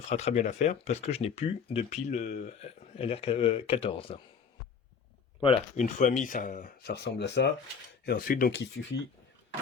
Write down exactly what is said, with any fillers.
fera très bien l'affaire parce que je n'ai plus de pile euh, L R quatorze. Voilà, une fois mis, ça, ça ressemble à ça. Et ensuite, donc, il suffit